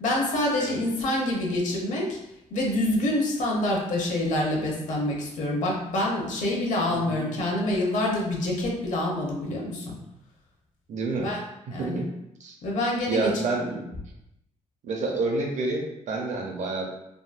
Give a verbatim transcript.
Ben sadece insan gibi geçirmek ve düzgün standartta şeylerle beslenmek istiyorum. Bak ben şey bile almıyorum. Kendime yıllardır bir ceket bile almadım biliyor musun? Değil mi? Ben yani ve ben gene Ya geç ben mesela örnek vereyim. Ben de hani bayağı